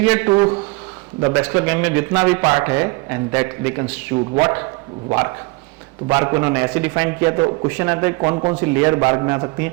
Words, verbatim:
to the bestwork game में जितना भी पार्ट है and that they constitute what bark, तो बार्क को उन्होंने ऐसे डिफाइन किया। तो क्वेश्चन आता है कौन कौन सी लेयर बार्क में आ सकती हैं।